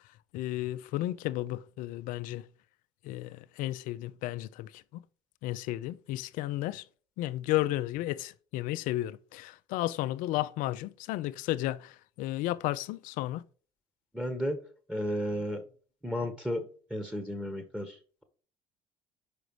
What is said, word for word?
Eee, fırın kebabı, eee, bence, eee, en sevdiğim, bence tabii ki bu, en sevdiğim. İskender, yani gördüğünüz gibi et yemeyi seviyorum. Daha sonra da lahmacun. Sen de kısaca, eee, yaparsın sonra. Ben de, eee, mantı en sevdiğim yemekler.